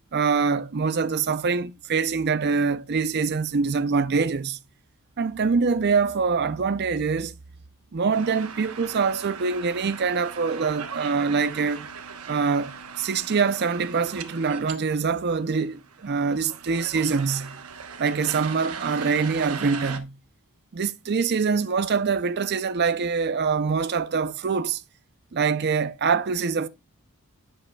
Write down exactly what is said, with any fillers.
uh, most of the suffering facing that uh, three seasons in disadvantages. And coming to the way of uh, advantages, more than people's also doing any kind of uh, the, uh, like uh, uh, sixty or seventy percent it will advantages of uh, the, uh, these three seasons, like a summer or rainy or winter. These three seasons, most of the winter season, like uh, uh, most of the fruits, like uh, apples is a